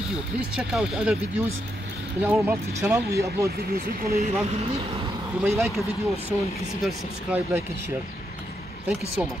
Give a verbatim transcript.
video. Please check out other videos in our multi-channel. We upload videos regularly, randomly. You may like a video or so and consider subscribe, like and share. Thank you so much.